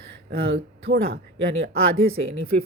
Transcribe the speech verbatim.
थोड़ा यानी आधे से यानी